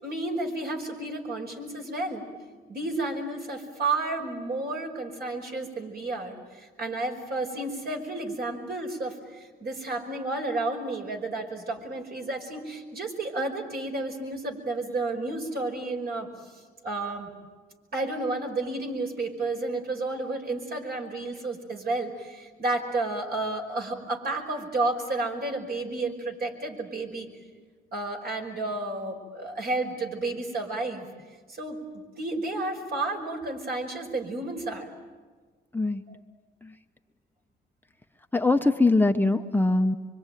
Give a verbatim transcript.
mean that we have superior conscience as well. These animals are far more conscientious than we are. And I've uh, seen several examples of this happening all around me, whether that was documentaries I've seen. Just the other day, there was news, of, there was the news story in, uh, uh, I don't know, one of the leading newspapers, and it was all over Instagram Reels as well, that uh, uh, a pack of dogs surrounded a baby and protected the baby uh, and uh, helped the baby survive. So the, they are far more conscientious than humans are. Right, right. I also feel that, you know, um,